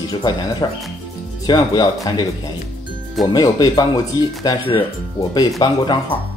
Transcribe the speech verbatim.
几十块钱的事儿，千万不要贪这个便宜。我没有被搬过机，但是我被搬过账号。